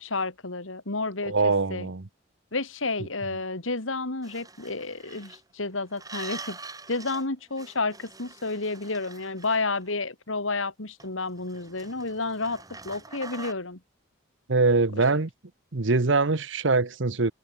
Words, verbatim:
şarkıları Mor ve Ötesi O! ve şey, eee, Ceza'nın rap eee, Ceza zaten rap'i Ceza'nın çoğu şarkısını söyleyebiliyorum. Yani bayağı bir prova yapmıştım ben bunun üzerine. O yüzden rahatlıkla okuyabiliyorum. Eee, ben Ceza'nın şu şarkısını söyle